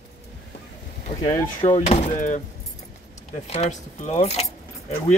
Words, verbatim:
Okay, I'll show you the, the first floor. Uh, we